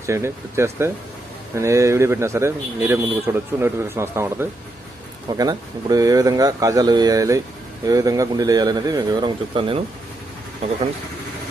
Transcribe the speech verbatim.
చేయండి. క్లిక్ చేస్తే నేను ఏ వీడియో పెట్టినా సరే మీరే ముందుకు చూడొచ్చు, నోటిఫికేషన్ వస్తూ ఉంటుంది. ఓకేనా. ఇప్పుడు ఏ విధంగా కాజాలు వేయాలి, ఏ విధంగా గుండీలు వేయాలి అనేది మీకు వివరంగా చెప్తాను నేను. Okay friends.